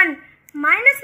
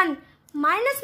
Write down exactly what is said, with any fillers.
minus